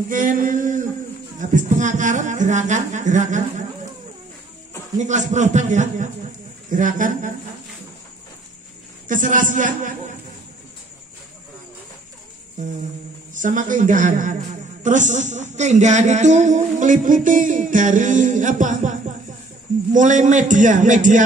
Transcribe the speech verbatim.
Mungkin habis pengakaran gerakan, gerakan. Ini kelas produk ya, gerakan. Keserasian sama keindahan. Terus keindahan itu meliputi dari apa? Mulai media, media